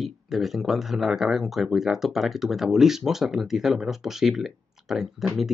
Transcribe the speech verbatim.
y de vez en cuando hacer una recarga con carbohidrato para que tu metabolismo se ralentice lo menos posible, para intentar mitigar